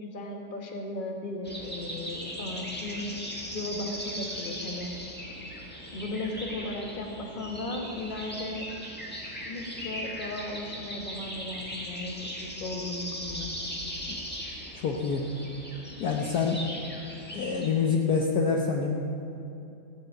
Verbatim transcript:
Güzel, başarılı bir e, savaşçı yolu bahsi katılıyor. Hani bunu meslek olarak yapmasan da ileride işte devam oluşturmaya devam eden çok iyi. Yani sen e, bir müzik bestelersen